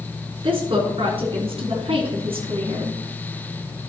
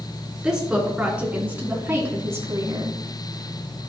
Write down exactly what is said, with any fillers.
This book brought Dickens to the height of his career.